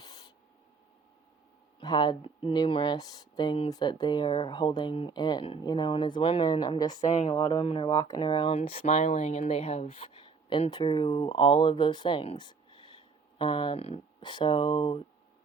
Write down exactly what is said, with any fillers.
had numerous things that they are holding in, you know, and as women, I'm just saying, a lot of women are walking around smiling, and they have been through all of those things. Um, so